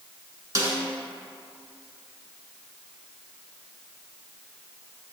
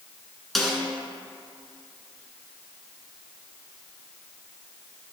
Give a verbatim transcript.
(no speech)